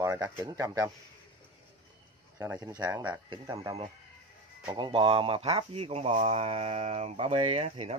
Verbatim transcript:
bò này đạt chuẩn trăm trăm, sau này sinh sản đạt chuẩn trăm trăm luôn. Còn con bò mà Pháp với con bò ba B á, thì nó